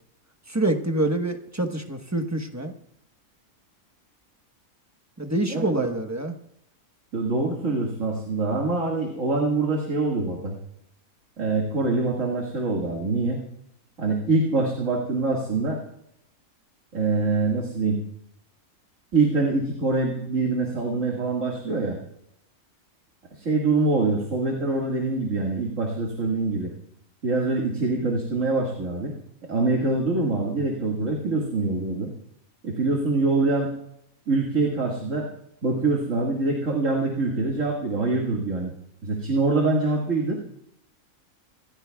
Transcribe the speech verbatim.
Sürekli böyle bir çatışma, sürtüşme. Ya değişik Yani olaylar ya. doğru söylüyorsun aslında ama hani olan burada şey oluyor baba. Ee, Koreli vatandaşlar oldu abi. Niye? Hani ilk başta baktığında aslında ee, nasıl diyeyim? İlk hani iki Kore birbirine saldırmaya falan başlıyor ya. Şey durumu oluyor. Sovyetler orada dediğim gibi yani ilk başta da söylediğim gibi. Biraz böyle içeriği karıştırmaya başlıyor abi. E, Amerika'da durur mu abi? Direkt olarak oraya filosunu yolluyordu. E, filosunu yollayan ülkeye karşı da bakıyorsun abi direkt ka- yandaki ülkede cevap veriyor. Hayırdır diyor yani. Mesela Çin orada bence haklıydı.